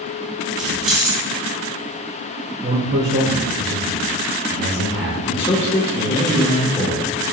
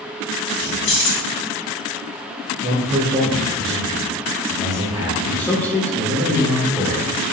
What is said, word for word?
Don't push up. Nice and happy. So, so, so.